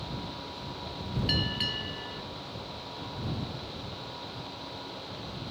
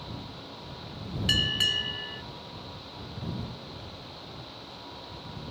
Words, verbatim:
(no speech)